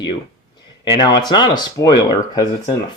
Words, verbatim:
you. And now it's not a spoiler because it's in the